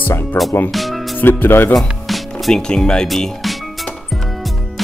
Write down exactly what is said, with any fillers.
Same problem. Flipped it over, thinking maybe